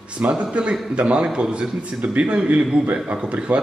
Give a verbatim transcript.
Smatrate li da mali poduzetnici dobivaju ili gube ako prihvate